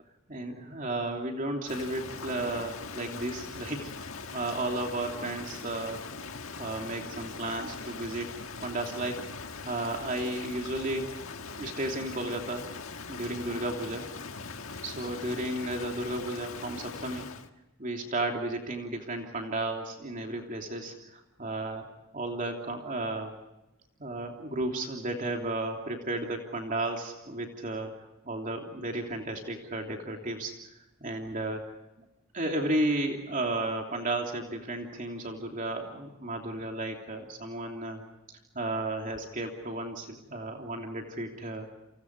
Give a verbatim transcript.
and uh, we don't celebrate uh, like this. Like uh, all of our friends uh, uh, make some plans to visit Pondas. Like uh, I usually stays in Kolkata during Durga Puja. So during uh, the Durga Puja from Saptami, we start visiting different pandals in every places. Uh, all the co- uh, uh, groups that have uh, prepared the pandals with uh, all the very fantastic uh, decoratives, and uh, e- every uh, pandals have different themes of Durga, Ma Durga. Like uh, someone uh, uh, has kept one si- uh, one hundred feet. Uh,